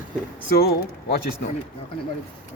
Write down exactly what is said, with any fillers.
So, watch this now.